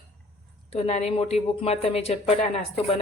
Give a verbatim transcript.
તો નાની મોટી ભૂખમાં તમે ઝટપટ આ નાસ્તો બનાવી